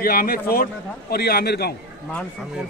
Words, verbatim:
ये आमिर फोर्ट और ये आमिर गांव।